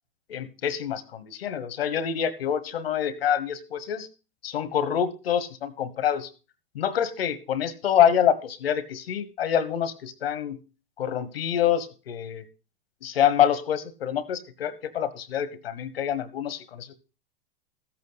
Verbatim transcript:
en pésimas condiciones. O sea, yo diría que ocho, nueve de cada diez jueces son corruptos y son comprados. ¿No crees que con esto haya la posibilidad de que sí, hay algunos que están corrompidos, que sean malos jueces, pero no crees que quepa la posibilidad de que también caigan algunos y con eso